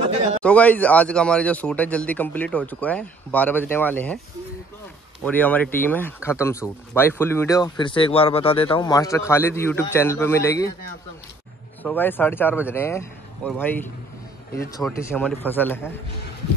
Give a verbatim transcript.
तो गाइज आज का हमारा जो सूट है जल्दी कंप्लीट हो चुका है, बारह बजने वाले हैं और ये हमारी टीम है खत्म सूट। भाई फुल वीडियो फिर से एक बार बता देता हूँ, मास्टर खालिद यूट्यूब चैनल पे मिलेगी। सो गाइज साढ़े चार बज रहे हैं और भाई ये छोटी सी हमारी फसल है